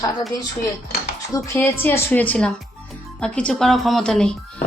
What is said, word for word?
সারাটা দিন শুয়ে শুধু খেয়েছি আর শুয়েছিলাম, আর কিছু করার ক্ষমতা নেই।